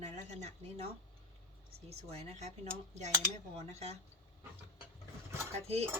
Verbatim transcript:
ในลักษณะนี้เนาะสีสวยนะคะพี่น้องใหญ่ยังไม่พอนะคะกะทิ